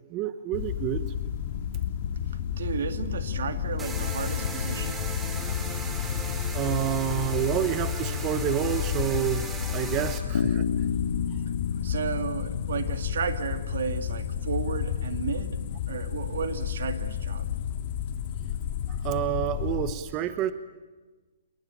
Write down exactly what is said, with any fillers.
Re- really good. Dude, isn't the striker like the hardest position? Uh, well, you have to score the goal, so I guess. So, like a striker plays like forward and mid, or what is a striker's job? Uh, well, a striker